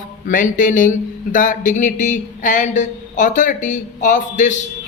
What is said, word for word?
maintaining the dignity and authority of this